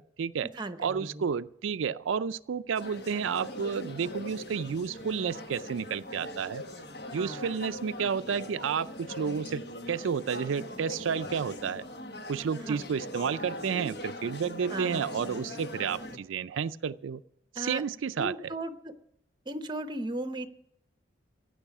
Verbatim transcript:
ठीक है? नुकसान कर और रही है। उसको ठीक है और उसको क्या बोलते हैं आप देखोगे उसका यूज़फुलनेस कैसे निकल के आता है। हाँ, यूज़फुलनेस में क्या होता है कि आप कुछ लोगों से कैसे होता है जैसे टेस्ट ट्रायल क्या होता है? कुछ लोग हाँ, चीज़ को इस्तेमाल करते हैं, फिर फीडबैक देते हैं हाँ। और उससे फिर आप चीज़ें एनहांस करते हो। अ, सेम इसके इन साथ है। Short in short you meet